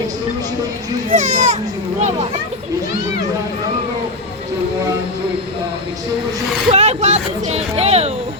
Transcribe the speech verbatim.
Quoi, quoi, eu.